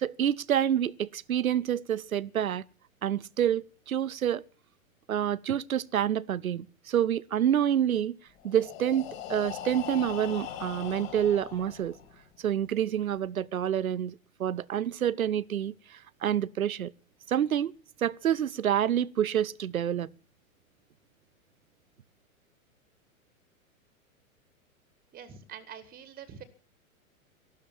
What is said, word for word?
So each time we experiences the setback and still choose a uh, choose to stand up again. So we unknowingly the strength uh, strengthen our uh, mental muscles. So increasing our the tolerance for the uncertainty and the pressure. Something success is rarely pushes to develop. Yes, and I feel that